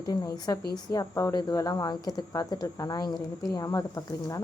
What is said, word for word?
நைஸாக பேசி அப்பாவோட இதுவெல்லாம் வாங்கிக்கிறதுக்கு பார்த்துட்ருக்கானா, இங்கே ரெண்டு பேரும் ஏமாத பார்க்குறீங்களா?